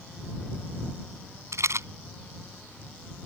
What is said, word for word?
(no speech)